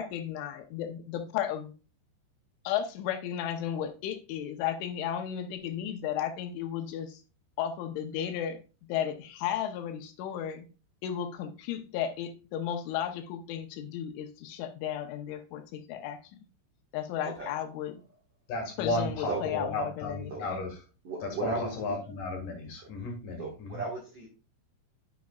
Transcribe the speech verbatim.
recognize the, the part of us recognizing what it is. I think, I don't even think it needs that. I think it will just, off of the data that it has already stored, it will compute that it the most logical thing to do is to shut down and therefore take that action. That's what okay. I, I would That's one possible play out, outcome out of, that's what one possible outcome out of minis. Mm-hmm. Many. So mm-hmm. What I would see